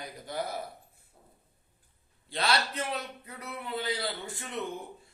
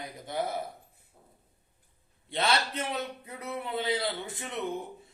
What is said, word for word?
కదా. యాజ్ఞవల్క్యుడు మొదలైన ఋషులు